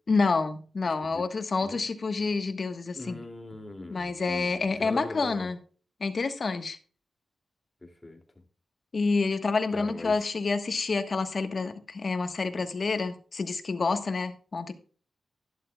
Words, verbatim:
Não, não, é outro são outros tipos de de deuses, assim. Hum, Mas é é é legal, legal. bacana, é interessante. Perfeito. E eu estava Tá, lembrando que eu mas cheguei a assistir aquela série bra é uma série brasileira, você disse que gosta, né, ontem